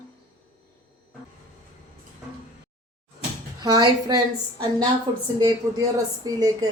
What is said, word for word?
hi friends, അന്ന ഫുഡ്സിൻ്റെ പുതിയ റെസിപ്പിയിലേക്ക്